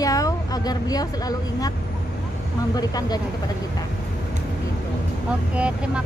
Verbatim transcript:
beliau agar beliau selalu ingat memberikan ganjaran kepada kita. Gitu. Oke, terima